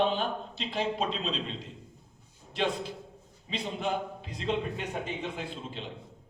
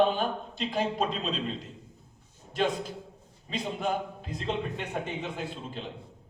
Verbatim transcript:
ती काही पटीमध्ये मिळते. जस्ट मी समजा फिजिकल फिटनेससाठी एक्सरसाइज सुरू केला,